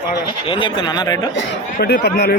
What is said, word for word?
ఏం చెప్తున్నా రేటు? ఒకటి పద్నాలుగు